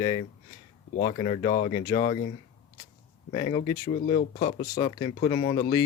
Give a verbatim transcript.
day, walking her dog and jogging, man, go get you a little pup or something, put him on the leash.